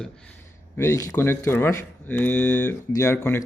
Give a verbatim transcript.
ve iki konektör var. Ee, diğer konektör